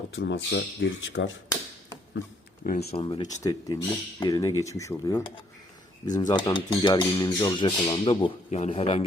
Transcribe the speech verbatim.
Oturmazsa geri çıkar. En son böyle çıt ettiğinde yerine geçmiş oluyor. Bizim zaten bütün gerginliğimizi alacak olan da bu. Yani herhangi